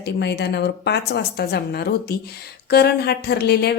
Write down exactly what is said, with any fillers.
मैदानावर पाच वाजता जमणार होती. करण हा ठरलेल्या